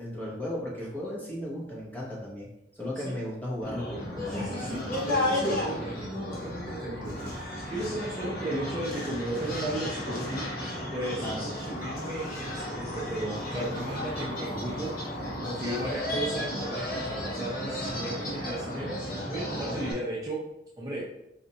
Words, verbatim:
dentro del juego, porque el juego en sí me gusta, me encanta también, solo que me Sí. gusta jugarlo a veces. Pero yo siento que, como te digo, yo siento que el hecho de que como no tengo la situación, pues subirme este, claro, imagínate que en grupo nos dio varias cosas, ¿verdad? O sea, las las brasileñas, voy a tomar la idea, de hecho, hombre.